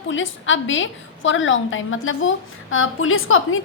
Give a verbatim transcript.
police a bay for a long time, मतलब वो police को अपनी